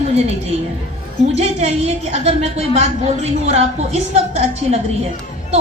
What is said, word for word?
मुझे नहीं चाहिए। मुझे चाहिए कि अगर मैं कोई बात बोल रही हूँ और आपको इस वक्त अच्छी लग रही है